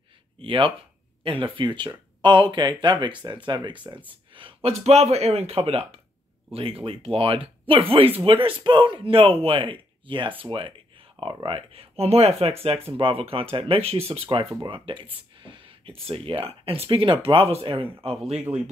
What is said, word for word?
Yep, in the future. Oh, okay, that makes sense, that makes sense. What's Bravo airing coming up? Legally Blonde. With Reese Witherspoon? No way. Yes way. Alright. Want more F X X and Bravo content? Make sure you subscribe for more updates. It's a yeah. And speaking of Bravo's airing of Legally Blonde,